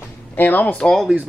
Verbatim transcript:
And almost all these